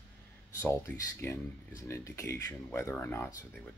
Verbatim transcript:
Salty skin is an indication whether or not, so they would